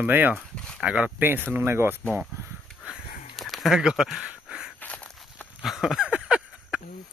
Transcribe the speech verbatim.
Também, ó. Agora pensa num negócio bom. Agora...